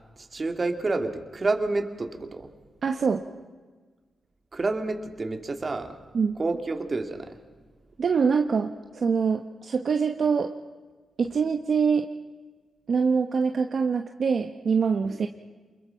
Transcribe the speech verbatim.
地中海クラブってクラブメットってこと？あ、そう。クラブメットってめっちゃさ、うん。高級ホテルじゃない？でもなんか、その、食事と一日何もお金かかんなくてにまんごせんえん。